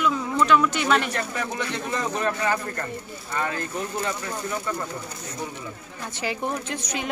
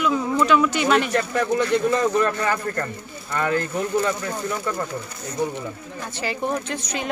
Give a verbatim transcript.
মোটামুটি মানে চ্যাপ্টারগুলো যেগুলো ওগুলো আপনার আফ্রিকান আর এই গোলগুলো আপনার শ্রীলঙ্কার পাথর এই গোলগুলো আচ্ছা এগুলো হচ্ছে শ্রীলঙ্কা